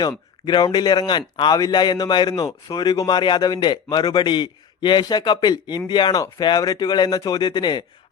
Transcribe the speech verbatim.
ഗ്രൗണ്ടിലിറങ്ങാൻ ആവില്ല എന്നുമായിരുന്നു സൂര്യകുമാർ യാദവിന്റെ മറുപടി. ഏഷ്യ കപ്പിൽ ഇന്ത്യയാണോ ഫേവറേറ്റുകൾ എന്ന ചോദ്യത്തിന്